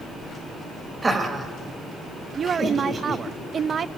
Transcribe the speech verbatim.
You are in my power. In my